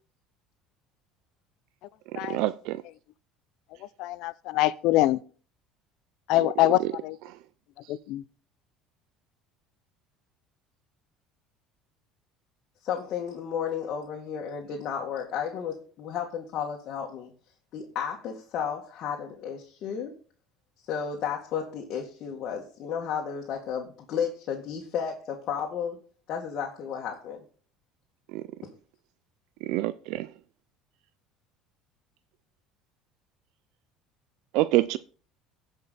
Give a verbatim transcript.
I was trying. Okay. I was trying also and I couldn't. I, I was not able to. Something the morning over here and it did not work. I even was helping Paula to help me. The app itself had an issue. So that's what the issue was. You know how there's like a glitch, a defect, a problem? That's exactly what happened. Okay. Okay.